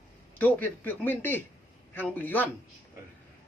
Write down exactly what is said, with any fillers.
tu việc việc miên ti hàng bình doan